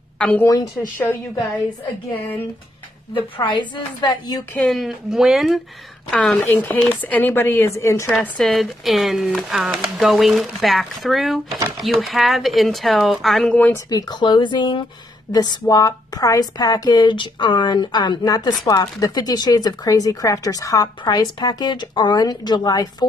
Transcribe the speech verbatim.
I'm going to show you guys again the prizes that you can win um, in case anybody is interested in um, going back through. You have until I'm going to be closing the swap prize package on, um, not the swap, the Fifty Shades of Crazy Crafters Hop prize package on July fourth.